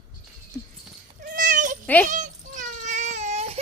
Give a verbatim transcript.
Eh